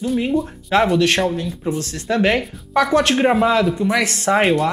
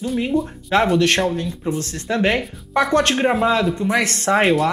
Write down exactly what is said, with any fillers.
domingo, tá? Vou deixar o link para vocês também. Pacote Gramado, que o mais sai, eu acho.